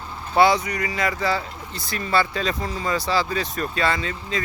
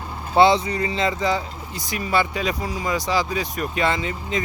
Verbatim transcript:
Bazı ürünlerde isim var, telefon numarası, adres yok. Yani ne